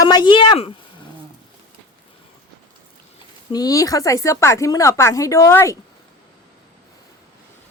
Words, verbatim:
มาเยี่ยมนี่เขาใส่เสื้อปากที่มึงเอาปากให้ด้วย